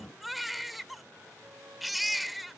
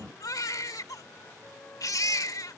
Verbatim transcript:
(no speech)